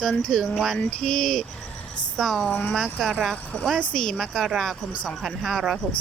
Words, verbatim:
จนถึงวันที่สองมกราคมว่าสี่มกราคมสองพันห้าร้อยหกสิบ